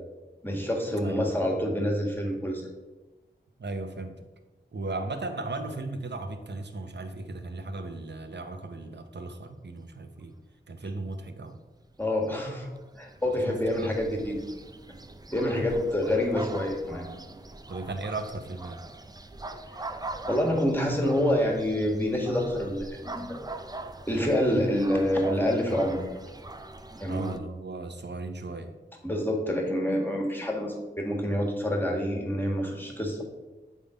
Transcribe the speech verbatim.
مش شخص ممثل ايوه على طول بينزل فيلم كل سنه. ايوه فهمتك. وعامة عمل له فيلم كده عبيط كان اسمه مش عارف ايه كده، كان ليه حاجة بال ليه علاقة بالأبطال الخارقين ومش عارف ايه. كان فيلم مضحك أوي. اه. هو بيحب يعمل حاجات جديده، بيعمل حاجات غريبه شويه كمان. طب كان ايه رأيك في الفيلم ده؟ والله انا كنت حاسس ان هو يعني بيناشد اكتر ال- الفئه ال- ال- اللي اقل في العمر اه يعني. اللي هو الصغيرين شوية. بالظبط، لكن ما ما فيش حد مثلا كبير ممكن يقعد يتفرج عليه ان ما فيش قصه.